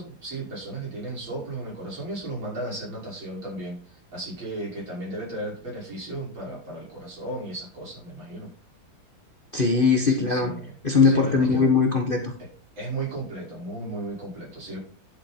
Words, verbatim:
sí, personas que tienen soplos en el corazón y eso los mandan a hacer natación también. Así que, que también debe traer beneficios para, para el corazón y esas cosas, me imagino. Sí, sí, Sí, sí, claro. Es un sí, deporte pero es que muy, muy completo. es muy completo, muy, muy, muy completo. Sí,